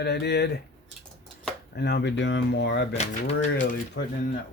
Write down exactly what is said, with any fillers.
I did, and I'll be doing more. I've been really putting in that